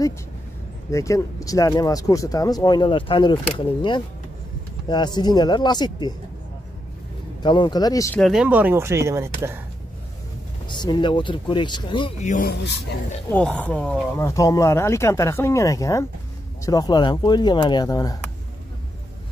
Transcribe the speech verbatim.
Lekin ichlarini ham hozir ko'rsatamiz. Oynalar tonirovka qilingan. Sidinalar lasetli. Kolonkalar eshiklarda ham boring o'xshaydi mana bu yerda. Bismillah o'tirib ko'raylik chiqani. Yo'q. Oh, mana tomlari alikantara qilingan ekan. Chiroqlar ham qo'yilgan mana bu yerda mana.